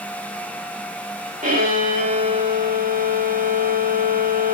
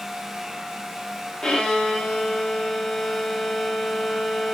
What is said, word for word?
(no speech)